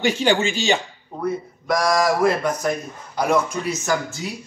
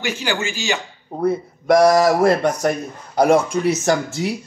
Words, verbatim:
Qu'est-ce qu'il a voulu dire? Oui, bah ouais, bah ça y est. Alors tous les samedis,